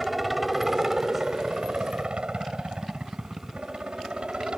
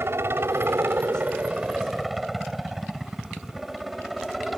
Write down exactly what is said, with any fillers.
(no speech)